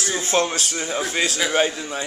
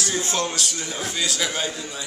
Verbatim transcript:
Look forward to her face right in my